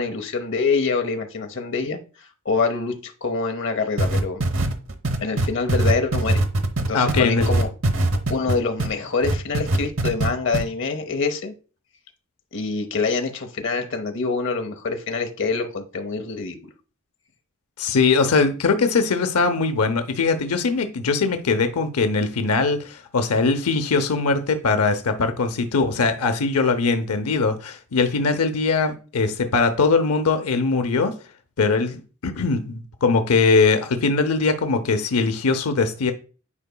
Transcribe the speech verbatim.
ilusión de ella o la imaginación de ella, o va Lelouch como en una carreta, pero en el final verdadero no muere. Entonces, ah, okay, es como uno de los mejores finales que he visto de manga, de anime, es ese. Y que le hayan hecho un final alternativo, uno de los mejores finales que a él lo encontré muy ridículo. Sí, o sea, creo que ese cierre estaba muy bueno. Y fíjate, yo sí me, yo sí me quedé con que en el final, o sea, él fingió su muerte para escapar con Situ. O sea, así yo lo había entendido. Y al final del día, este, para todo el mundo, él murió, pero él como que al final del día como que sí eligió su destino